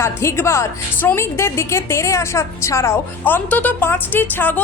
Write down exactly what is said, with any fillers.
একাধিকবার শ্রমিকদের দিকে তেড়ে আসা ছাড়াও অন্তত পাঁচটি ছাগল